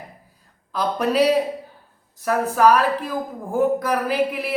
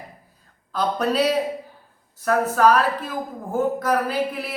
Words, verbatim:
अपने संसार की उपभोग करने के लिए